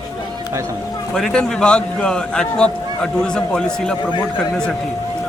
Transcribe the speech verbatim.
काय सांगा? पर्यटन विभाग ॲक्वा टुरिझम पॉलिसीला प्रमोट करण्यासाठी